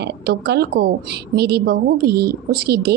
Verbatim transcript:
तो कल को मेरी बहू भी उसकी देख